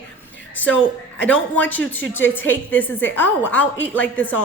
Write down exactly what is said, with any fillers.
So I don't want you to take this and say, oh, I'll eat like this all